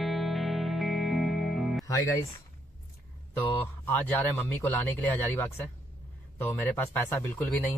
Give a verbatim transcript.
Hi guys, तो आज जा रहे हैं मम्मी को लाने के लिए हजारीबाग से। तो मेरे पास पैसा बिल्कुल भी नहीं